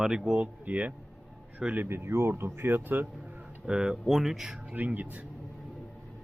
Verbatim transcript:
Marigold diye şöyle bir yoğurdun fiyatı on üç ringgit.